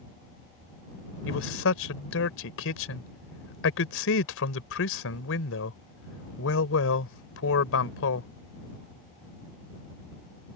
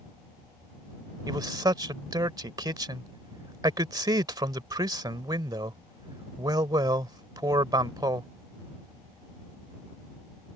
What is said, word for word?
It was such a dirty kitchen. I could see it from the prison window. Well, well, poor Bumpo.